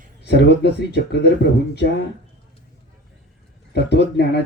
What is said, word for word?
सर्वज्ञ श्री चक्रधर प्रभूंच्या तत्वज्ञानाची